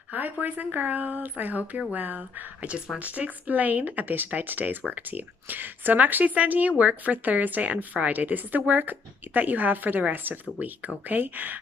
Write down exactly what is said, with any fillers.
Hi boys and girls, I hope you're well. I just wanted to explain a bit about today's work to you. So I'm actually sending you work for Thursday and Friday. This is the work that you have for the rest of the week, okay?